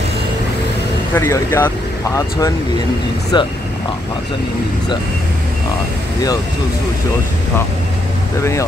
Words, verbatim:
这里有一家华春莲旅社啊，华春莲旅社啊，也有住宿休息哈。这边有